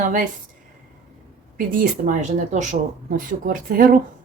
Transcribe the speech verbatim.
На весь під'їзд майже, не то що на всю квартиру.